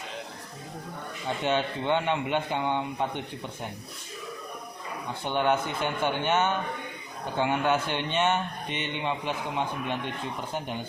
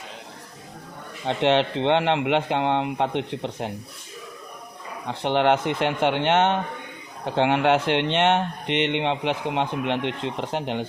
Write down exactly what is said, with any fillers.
Ada dua, enam belas koma empat tujuh persen. Akselerasi sensornya, tegangan rasionya di lima belas koma sembilan tujuh persen dan